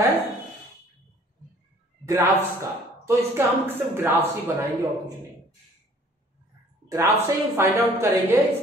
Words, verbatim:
है ग्राफ्स का, तो इसका हम सिर्फ ग्राफ्स ही बनाएंगे और कुछ नहीं। ग्राफ से ही फाइंड आउट करेंगे